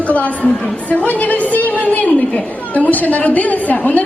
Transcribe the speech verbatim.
Класники, сьогодні ви всі іменинники, тому що народилися у